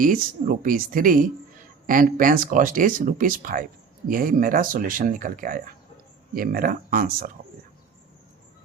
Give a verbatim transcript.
is rupees three and pens cost is rupees five. यही मेरा solution निकल के आया, ये मेरा आंसर हो गया।